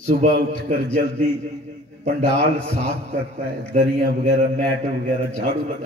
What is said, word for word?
सुबह उठकर जल्दी पंडाल साफ करता है, दरियां वगैरह मैट वगैरह झाड़ू लगा